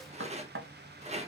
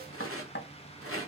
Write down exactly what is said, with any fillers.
(no speech)